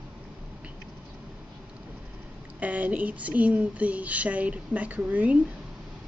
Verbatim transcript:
and it's in the shade Macaroon.